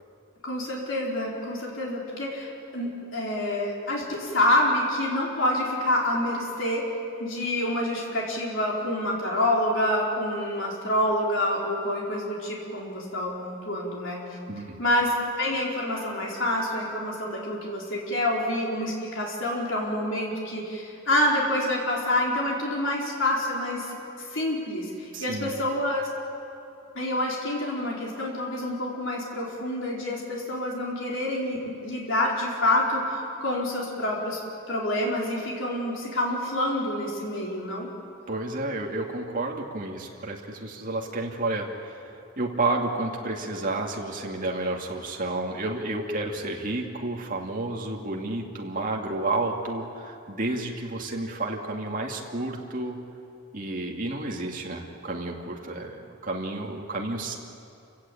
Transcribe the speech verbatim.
Com certeza, com certeza, porque, hum, eh, a gente sabe que não pode ficar à mercê de uma justificativa com uma taróloga, com uma astróloga ou qualquer coisa do tipo, como você estava pontuando, né. Uhum. Mas vem a informação mais fácil, a informação daquilo que você quer ouvir, uma explicação para um momento que, ah, depois vai passar, então é tudo mais fácil, mais simples. E as Sim. pessoas aí eu acho que entra numa questão talvez um pouco mais profunda de as pessoas não quererem li- lidar de fato com os seus próprios problemas e ficam se camuflando nesse meio, não? Pois é, eu, eu concordo com isso. Parece que as pessoas elas querem falar, olha, eu pago quanto precisar se você me der a melhor solução. Eu, eu quero ser rico, famoso, bonito, magro, alto, desde que você me fale o caminho mais curto. E, e não existe, né? O caminho curto é o caminho, o caminho